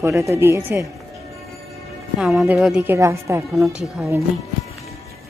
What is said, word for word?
করে তো দিয়েছে, আমাদের ওদিকে রাস্তা এখনো ঠিক হয়নি।